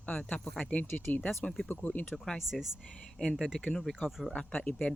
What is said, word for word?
uh, type of identity. That's when people go into crisis and that they cannot recover after a bad